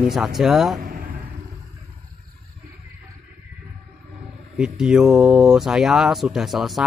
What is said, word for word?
Ini saja video saya sudah selesai.